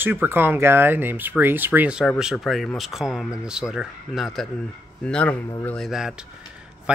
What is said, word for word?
Super calm guy named Spree. Spree and Starburst are probably your most calm in this litter. Not that none of them are really that